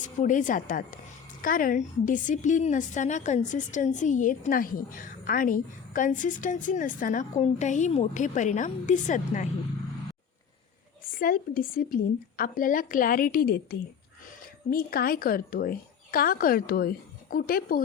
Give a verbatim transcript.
पुढे जातात, कारण डिसिप्लिन नसताना कन्सिस्टन्सी येत नाही आणि कन्सिस्टन्सी नसताना कोणतेही मोठे परिणाम दिसत नाही. सेल्फ डिसिप्लिन आपल्याला क्लॅरिटी देते. मी काय करतोय, का करतोय, कुठे पोह